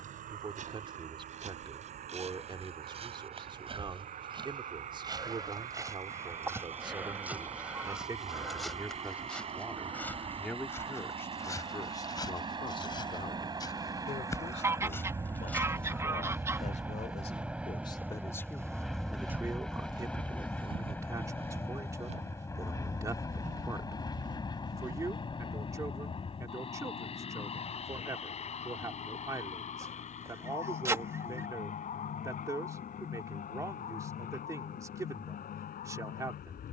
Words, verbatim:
before the country was protected or any of its resources were known, immigrants who were bound for California by the southern route and ignorant of the near presence of water, nearly perished from thirst while crossing the valley. They are forced to move by car as well as on a horse that is human, and the trio are capable of forming attachments for each other that are indefinite apart. For you and your children and your children's children forever will have no idlings, that all the world may know that those who make a wrong use of the things given them shall have them.